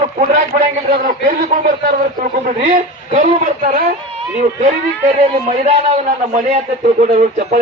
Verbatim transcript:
ಕುಂಡ್ರಾಕ್ ಬಿಡಂಗಿಲ್ರಿ. ಅದನ್ನ ತೆರೆದುಕೊಂಡ್ ಬರ್ತಾರ ತಿಳ್ಕೊಂಡ್ಬಿಡ್ರಿ. ಕಲ್ಲು ಬರ್ತಾರ. ನೀವು ಖರೀದಿ ಕರೆಯಲ್ಲಿ ಮೈದಾನ ನನ್ನ ಮನೆ ಅಂತ ತಿಳ್ಕೊಂಡ್ರು ಚಪ್ಪಲಿ